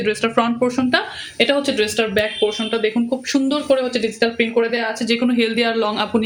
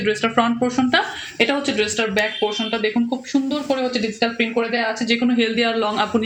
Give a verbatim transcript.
ড্রেসটার ফ্রন্ট পোর্শনটা, এটা হচ্ছে ড্রেসটার ব্যাক পোর্শনটা। দেখুন খুব সুন্দর করে হচ্ছে ডিজিটাল প্রিন্ট করে দেওয়া আছে। যে কোনো হেলদি আর লং আপনি